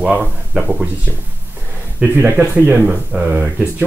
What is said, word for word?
voir la proposition. Et puis la quatrième euh, question,